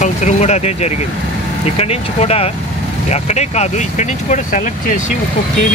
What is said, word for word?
సంవత్సరం కూడా అదే జరిగింది. ఇక్కడి నుంచి కూడా అక్కడే కాదు, ఇక్కడి నుంచి కూడా సెలెక్ట్ చేసి ఒక్కొక్క టీవీ